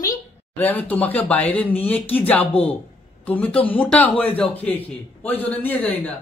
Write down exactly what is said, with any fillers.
আরে আমি তোমাকে বাইরে নিয়ে কি যাব, তুমি তো মোটা হয়ে যাও খেয়ে খেয়ে, ওই জন্য নিয়ে যাই না।